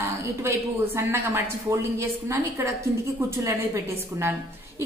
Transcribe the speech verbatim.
ఇటువైపు సన్నగా మడిచి ఫోల్డింగ్ చేసుకున్నాను. ఇక్కడ కిందికి కుచ్చులు అనేది పెట్టేసుకున్నాను.